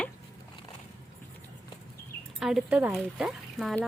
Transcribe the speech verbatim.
അടുത്തതായിട്ട് നാലാം